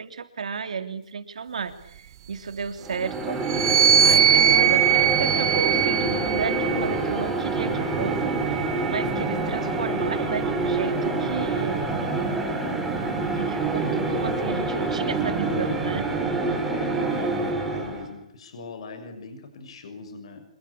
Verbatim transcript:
frente à praia, ali em frente ao mar. Isso deu certo. Aí depois a festa acabou sendo do lugar que o Paletó não queria que fosse, mas que eles transformaram, né, de um jeito que ficou tudo assim, a gente não tinha essa visão, né? O pessoal lá, ele é bem caprichoso, né?